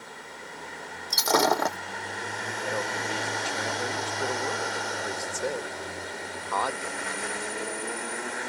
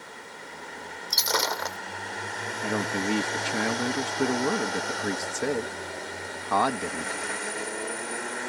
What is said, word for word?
I don't believe the child understood a word that the priest said. Hod didn't.